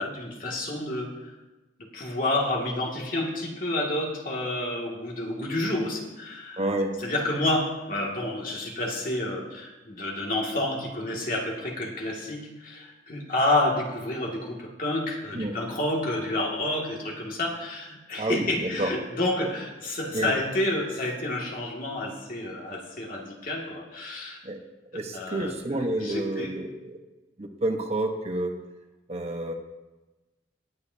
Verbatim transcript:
D'une façon de de pouvoir m'identifier un petit peu à d'autres, heu, au goût de au goût du jour aussi. Ouais. C'est-à-dire que moi, heu, bon, je suis passé, heu, de d'un enfant qui connaissait à peu près que le classique, à découvrir des groupes punk, heu, du Mmh. punk rock, heu, du hard rock, des trucs comme ça. Ah oui, d'accord. Donc ça ça a Oui. été, heu, ça a été un changement assez, heu, assez radical, quoi. Et est-ce que justement Heu, le le j'étais le le punk rock, heu heu